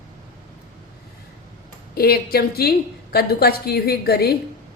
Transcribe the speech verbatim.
एक चमची कद्दूकस की हुई गरी